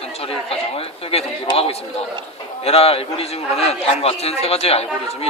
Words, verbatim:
처리 과정을 설계 등기로 하고 있습니다. 에라 알고리즘으로는 다음과 같은 세 가지 알고리즘이